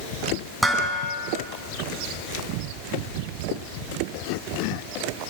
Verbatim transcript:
(no speech)